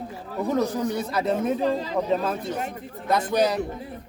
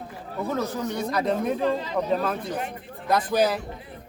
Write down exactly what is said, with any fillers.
Ohuloso means at the middle of the mountains. That's where